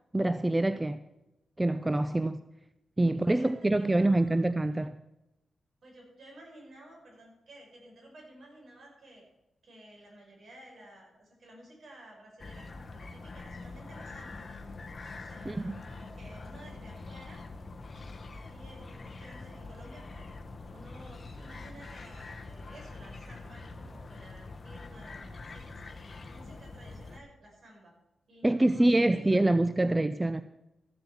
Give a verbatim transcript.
brasilera que, que nos conocimos. Y por eso creo que hoy nos encanta cantar. Pues yo, yo imaginaba, perdón que, que te interrumpa, yo imaginaba que, que la mayoría de la, o sea, que la música brasilera como que la típica era solamente la samba. O sea, Mm. como que uno desde afuera, aquí en, aquí en, en Colombia, uno imagina eh, eso, la samba, es como que la firma, sí, música tradicional, la samba. Y Es que sí no, es, sí es la música tradicional.